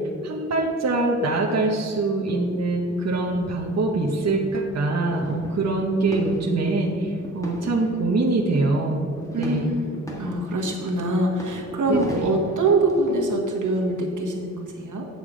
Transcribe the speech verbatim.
한 발짝 나아갈 수 있는 그런 방법이 있을까? 뭐 그런 게 요즘에 어 참 고민이 돼요. 네. 음. 아 그러시구나. 그럼 네네. 어떤 부분에서 두려움을 느끼시는 거세요?